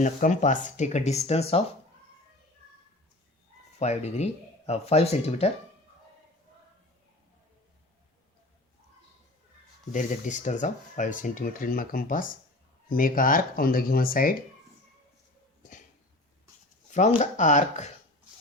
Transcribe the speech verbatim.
In a compass, take a distance of five degree, uh, five centimeter. There is a distance of five centimeter in my compass. Make an arc on the given side. From the arc,